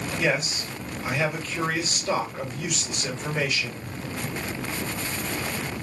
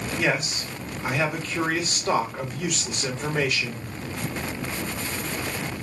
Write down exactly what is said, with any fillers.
Yes, I have a curious stock of useless information.